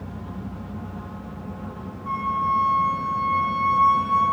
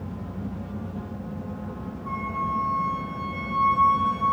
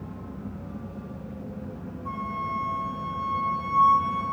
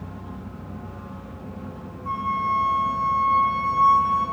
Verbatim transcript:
(no speech)